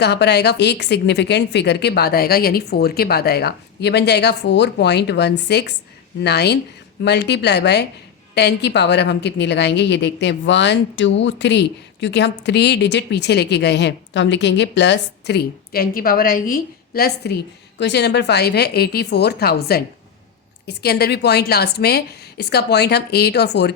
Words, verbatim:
कहाँ पर आएगा, एक सिग्निफिकेंट फिगर के बाद आएगा, यानी फोर के बाद आएगा। ये बन जाएगा four point one six nine multiply by ten की पावर अब हम कितनी लगाएंगे ये देखते हैं, वन टू थ्री, क्योंकि हम थ्री डिजिट पीछे लेके गए हैं तो हम लिखेंगे प्लस थ्री, टेन की पावर आएगी plus three. Question number five है एटी फोर थाउजेंड। इसके अंदर भी पॉइंट लास्ट में, इसका पॉइंट हम एट और फोर